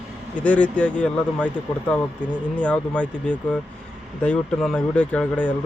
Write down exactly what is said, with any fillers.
ಇದೇ ರೀತಿಯಾಗಿ ಎಲ್ಲದೂ ಮಾಹಿತಿ ಕೊಡ್ತಾ ಹೋಗ್ತೀನಿ. ಇನ್ನು ಯಾವುದು ಮಾಹಿತಿ ಬೇಕು ದಯವಿಟ್ಟು ನನ್ನ ವಿಡಿಯೋ ಕೆಳಗಡೆ ಎಲ್ಲರೂ